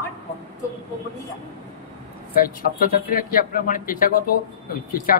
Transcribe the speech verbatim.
আর মন্তব্য বলেই আমি। তাই ছাত্রছাত্রীরা কি আপনার মানে পেশাগত